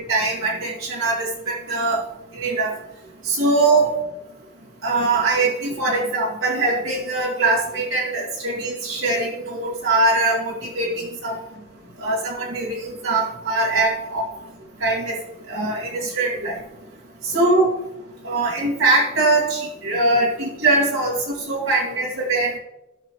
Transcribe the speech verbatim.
time, attention, or respect uh, enough. So uh, I agree. For example, helping a classmate and studies, sharing notes, or uh, motivating some uh, someone during exam, or act of kindness uh, in a straight life. So, uh, in fact, uh, che- uh, teachers also show kindness when